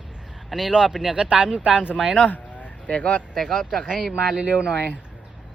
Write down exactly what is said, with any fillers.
อันนี้รอดเป็นเดือนก็ตามยุคตามสมัยเนาะแต่ก็แต่ก็จะให้มาเร็วๆหน่อย